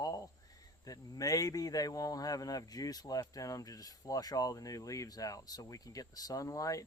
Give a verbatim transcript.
fall, that maybe they won't have enough juice left in them to just flush all the new leaves out. So we can get the sunlight